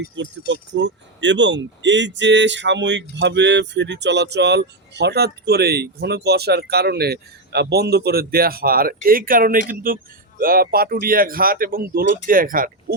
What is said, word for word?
কর্তৃপক্ষ এবং এই যে সাময়িকভাবে ফেরি চলাচল হঠাৎ করেই ঘন কুয়াশার কারণে বন্ধ করে দেওয়া হয়, আর এই কারণে কিন্তু পাটুরিয়া ঘাট এবং দৌলতদিয়া ঘাট